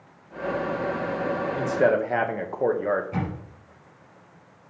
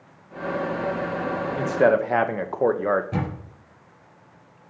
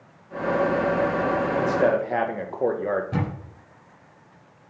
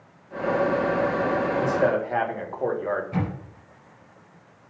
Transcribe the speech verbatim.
instead of having a courtyard.